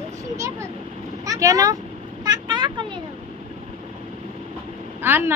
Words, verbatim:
কেন আর না